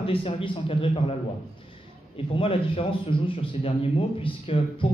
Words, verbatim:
des services encadrés par la loi. Et pour moi, la différence se joue sur ces derniers mots, puisque pour